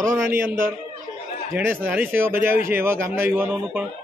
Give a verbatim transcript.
કોરોનાની અંદર જેણે સારી સેવા બજાવી છે એવા ગામના યુવાનોનું પણ